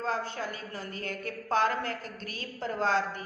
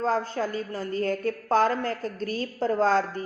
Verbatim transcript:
ਪ੍ਰਭਾਵਸ਼ਾਲੀ ਬਣਾਉਂਦੀ ਹੈ ਕਿ ਪਰ ਮੈਂ ਇੱਕ ਗਰੀਬ ਪਰਿਵਾਰ ਦੀ